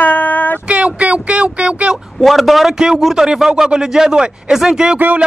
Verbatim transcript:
كيو كيو كيو كيو كيو وردور كيو غور طريفه وكا كل جاد واي اسن كيو كيو